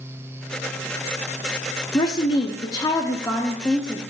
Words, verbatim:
Mercy me, the child has gone and fainted.